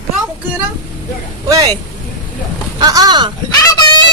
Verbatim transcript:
Không, cười đâu. Ui. À à.